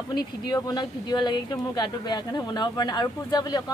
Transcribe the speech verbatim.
আপুনি ভিডিঅ' বনাওক ভিডিঅ' লাগে কিন্তু মোৰ গাটো বেয়া কাৰণে বনাব পৰা নাই আৰু পূজা বুলি